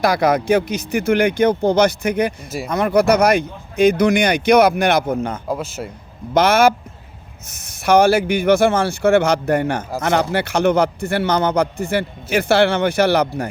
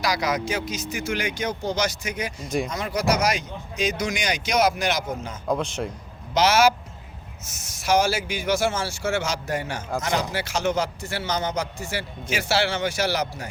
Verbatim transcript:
টাকা, কেউ কিস্তি তুলে, কেউ প্রবাস থেকে। আমার কথা ভাই, এই দুনিয়ায় কেউ আপনার আপন না। অবশ্যই বাপ সাওয়ালেক বিশ বছর মানুষ করে ভাত দেয় না, আর আপনি খালো পাচ্ছেন, মামা পাচ্ছেন, এর চার না পয়সা লাভ নাই।